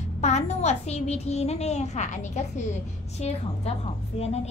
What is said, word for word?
ป๋าหนวด ซี วี ที นั่นเองค่ะอันนี้ก็คือชื่อของเจ้าของเสื้อนั่นเอง